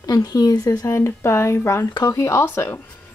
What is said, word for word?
and he is designed by Ron Kohi also.